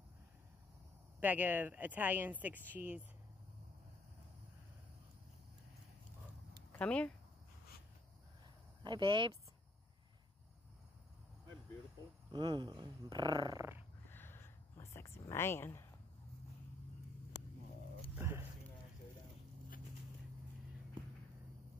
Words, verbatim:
Bag of Italian six cheese. Come here. Hi, babes. Hi, beautiful. Mmm. Brrr. I'm a sexy man.